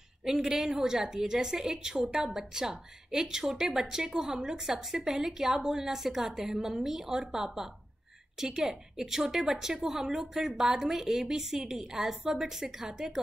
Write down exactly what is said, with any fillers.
Ingrained हो जाती है। जैसे एक छोटा बच्चा, एक छोटे बच्चे को हम लोग सबसे पहले क्या बोलना सिखाते हैं? मम्मी और पापा, ठीक है। एक छोटे बच्चे को हम लोग फिर बाद में A B C D alphabet सिखाते हैं,